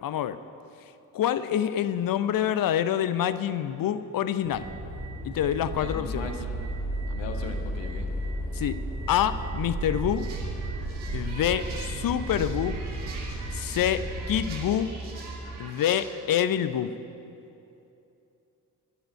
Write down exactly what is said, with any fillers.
Vamos a ver. ¿Cuál es el nombre verdadero del Majin Buu original? Y te doy las cuatro opciones. Me da opciones, ok, ok. Sí. A. mister Buu. B. Super Buu. C. Kid Buu. D. Evil Buu.